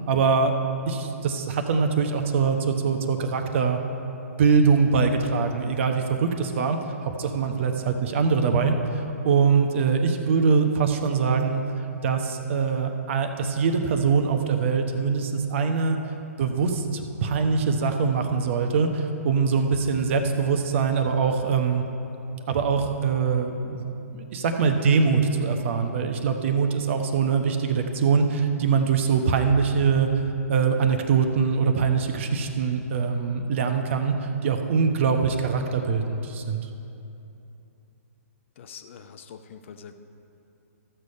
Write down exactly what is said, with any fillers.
Aber ich, das hat dann natürlich auch zur, zur, zur, zur Charakterbildung beigetragen, egal wie verrückt es war. Hauptsache man verletzt halt nicht andere dabei. Und äh, ich würde fast schon sagen, dass, äh, dass jede Person auf der Welt mindestens eine bewusst peinliche Sache machen sollte, um so ein bisschen Selbstbewusstsein, aber auch, ähm, aber auch äh, ich sag mal, Demut zu erfahren, weil ich glaube, Demut ist auch so eine wichtige Lektion, die man durch so peinliche äh, Anekdoten oder peinliche Geschichten ähm, lernen kann, die auch unglaublich charakterbildend sind. Das äh, hast du auf jeden Fall sehr